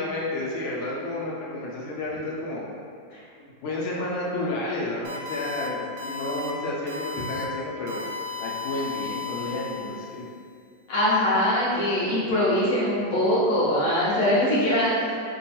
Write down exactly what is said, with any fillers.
Obviamente, sí, ¿verdad? Es como una conversación de amigos, es como, pueden ser más naturales, ¿verdad? O sea, y no se haciendo lo que están haciendo, pero actúen bien con ella, inclusive. Ajá, que improvisen un poco, ¿va? O sea, ni siquiera